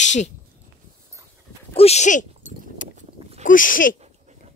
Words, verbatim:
Couché. Couché. Couché.